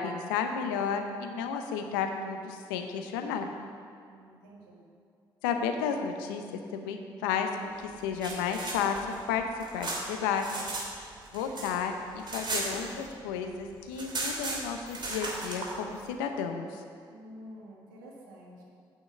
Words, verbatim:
pensar melhor e não aceitar tudo sem questionar. Saber das notícias também faz com que seja mais fácil participar do debate, votar e fazer outras coisas que mudam o nosso dia a dia como cidadãos.